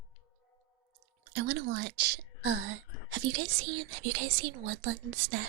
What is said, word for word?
I want to watch. Uh, have you guys seen? Have you guys seen Woodlands